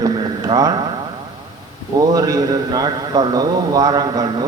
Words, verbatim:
என்றால் ஓரிரு நாட்களோ வாரங்களோ